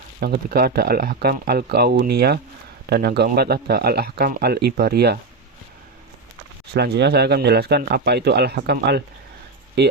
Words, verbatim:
yang ketiga ada al-ahkam al-kauniyah, dan yang keempat ada al-ahkam al-ibariyah. Selanjutnya saya akan menjelaskan apa itu al-ahkam al